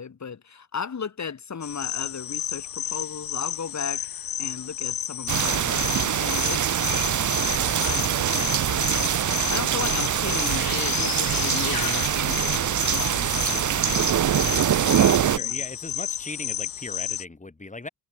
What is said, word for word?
But I've looked at some of my other research proposals. I'll go back and look at some of my I don't feel like I'm cheating. Yeah, it's as much cheating as like peer editing would be. Like that.